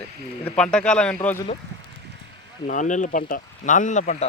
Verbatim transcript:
ఇది పంట కాలం ఎన్ని రోజులు? నాలుగు నెలల పంట. నాలుగు నెలల పంట.